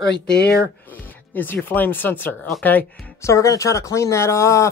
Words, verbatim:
right there is your flame sensor, okay? So we're going to try to clean that off.